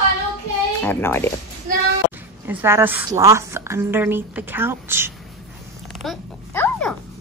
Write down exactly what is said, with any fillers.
Okay. I have no idea. No. Is that a sloth underneath the couch?